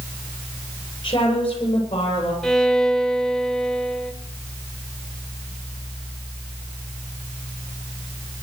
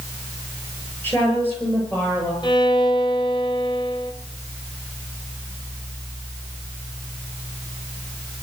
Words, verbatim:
Shadows from the far left.